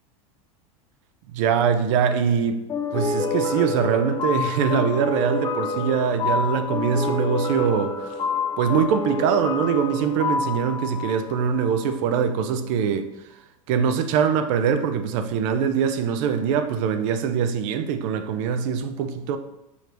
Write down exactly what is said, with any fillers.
Ya, ya, y pues es que sí, o sea, realmente en la vida real de por sí ya, ya la comida es un negocio, pues muy complicado, ¿no? Digo, a mí siempre me enseñaron que si querías poner un negocio fuera de cosas que, que no se echaron a perder, porque pues al final del día si no se vendía, pues lo vendías el día siguiente y con la comida sí es un poquito.